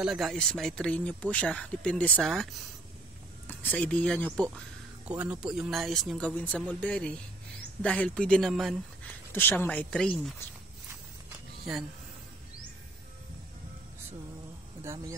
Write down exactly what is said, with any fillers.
Talaga is ma-train nyo po siya. Depende sa sa ideya nyo po kung ano po yung nais nyo gawin sa mulberry. Dahil pwede naman ito siyang ma-train. Yan. So, madami yan.